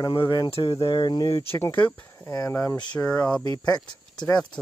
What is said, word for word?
We're gonna move into their new chicken coop, and I'm sure I'll be pecked to death